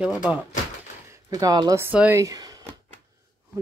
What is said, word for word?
fill them up. Regardless, so